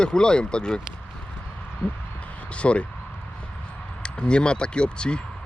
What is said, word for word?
hulają, także sorry, nie ma takiej opcji.